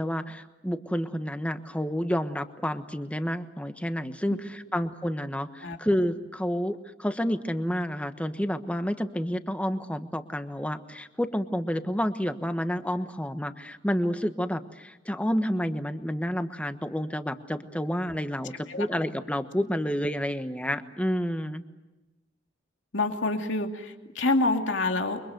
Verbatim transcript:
ว่าบุคคลคนนั้นน่ะเขายอมรับความจริงได้มากน้อยแค่ไหน ซึ่งบางคนอะเนาะ คครับ ือเขา เขาสนิทกันมากอะค่ะ จนที่แบบว่าไม่จำเป็นที่จะต้องอ้อมค้อมต่อกันแล้วอะ พูดตรง ๆ ไปเลย เพราะบางทีแบบว่ามานั่งอ้อมค้อมอะ มันรู้สึกว่าแบบจะอ้อมทำไมเนี่ย มัน มันน่ารำคาญ ตกลงจะแบบ จะ จะว่าอะไรเรา ใชจะ่พูดอะไรกับเรา พูดมาเลย อะไรอย่างเงี้ย อืม บางคนคือแค่มองตาแล้ว